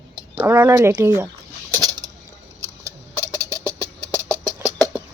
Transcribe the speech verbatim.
আমরা না লেট হয়ে যাবে।